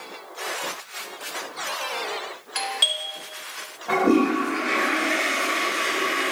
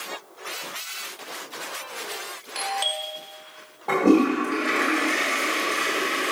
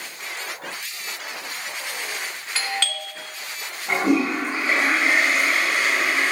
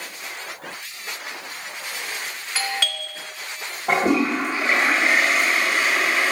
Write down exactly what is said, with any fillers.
(no speech)